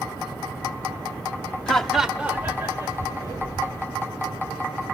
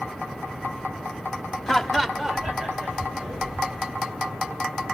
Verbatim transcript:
(no speech)